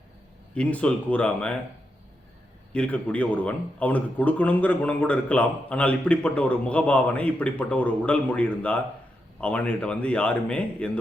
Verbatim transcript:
இன்சொல் கூறாமல் இருக்கக்கூடிய ஒருவன், அவனுக்கு கொடுக்கணுங்கிற குணம் கூட இருக்கலாம். ஆனால் இப்படிப்பட்ட ஒரு முகபாவனை, இப்படிப்பட்ட ஒரு உடல் மொழி இருந்தால் அவன்கிட்ட வந்து யாருமே எந்த